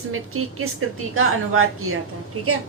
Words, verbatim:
Smith की किस कृति का अनुवाद किया था। ठीक है,